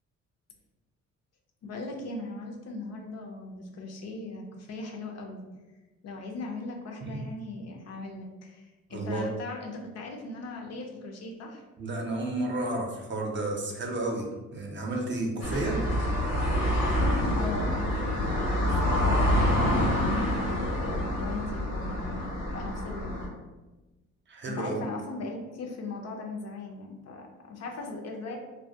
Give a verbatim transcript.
بقول لك ايه، انا عملت النهارده بالكروشيه كوفيه حلوه قوي. لو عايز نعمل لك واحده يعني هعمل لك. انت الله. تعرف، انت كنت عارف ان انا ليا في الكروشيه صح؟ ده انا اول مره اعرف الحوار ده، بس حلو قوي. يعني عملت ايه، كوفيه؟ اه عملت كوفيه بالجوانتي والانسيل وكده. انت حلو عارف قوي. انا اصلا بقالي كتير في الموضوع ده من زمان، يعني انت مش عارفه إز- ازاي